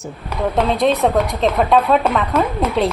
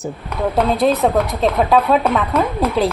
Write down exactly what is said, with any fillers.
તો તમે જોઈ શકો છો કે ફટાફટ માખણ નીકળી